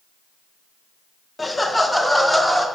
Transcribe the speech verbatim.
(no speech)